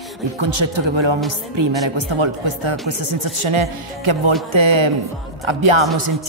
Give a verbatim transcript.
il concetto che volevamo esprimere, questa, questa, questa sensazione che a volte abbiamo, sentiamo